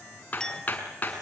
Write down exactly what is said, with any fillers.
(no speech)